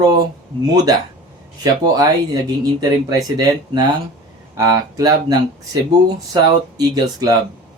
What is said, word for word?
Muda. Siya po ay naging interim president ng uh, club ng Cebu South Eagles Club.